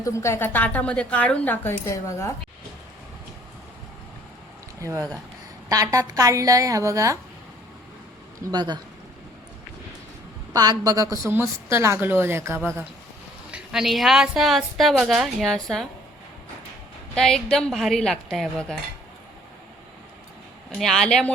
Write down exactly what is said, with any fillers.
तुमका एका ताटामध्ये काढून टाकायचंय बघा. हे बघा ताटात काढलंय. हा बघा बघा पाक बघा कसं मस्त लागलो त्याका बघा. आणि ह्या असा असता बघा, ह्या असा तर एकदम भारी लागतं आहे बघा. आणि आल्यामुळे